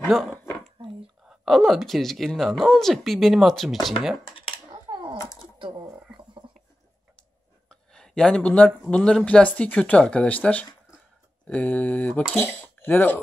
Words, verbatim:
Ne? Hayır. Allah bir kerecik elini al. Ne olacak bir benim hatırım için ya? Yani bunlar bunların plastiği kötü arkadaşlar. Ee, bakayım. Lera